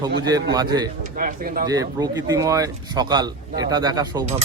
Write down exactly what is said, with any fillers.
সবুজের মাঝে যে প্রকৃতিময় সকাল, এটা দেখা সৌভাগ্য।